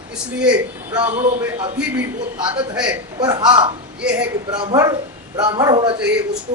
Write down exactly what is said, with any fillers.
इसलिए ब्राह्मणों में अभी भी वो ताकत है, पर हाँ ये है कि ब्राह्मण ब्राह्मण होना चाहिए, उसको